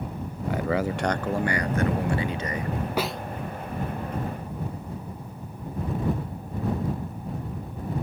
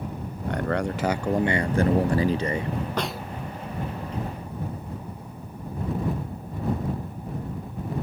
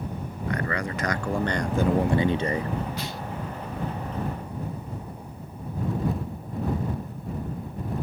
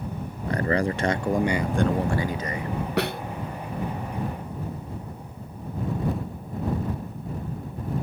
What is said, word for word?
I'd rather tackle a man than a woman any day.